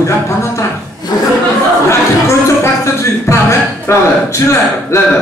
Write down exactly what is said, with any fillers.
Ja pana tak. Jakie końcu patrzę, czyli prawe? Prawe. Czy lewe? Lewe.